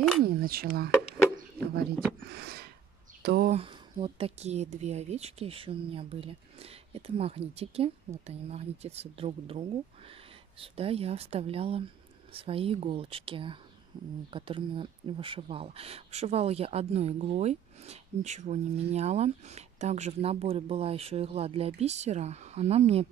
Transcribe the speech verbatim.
и начала говорить, то вот такие две овечки еще у меня были. Это магнитики. Вот они магнитятся друг к другу. Сюда я вставляла свои иголочки, которыми вышивала. Вышивала я одной иглой, ничего не меняла. Также в наборе была еще игла для бисера. Она мне